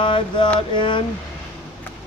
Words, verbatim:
Slide that in.